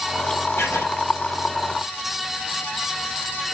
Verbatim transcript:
(no speech)